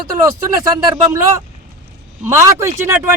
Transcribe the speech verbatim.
వస్తున్న సందర్భంలో మాకు ఇచ్చినటువంటి